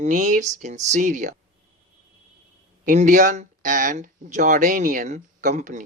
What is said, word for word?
needs in Syria. Indian and Jordanian Company.